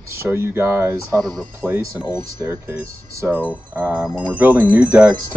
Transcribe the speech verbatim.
show you guys how to replace an old staircase. So um, when we're building new decks,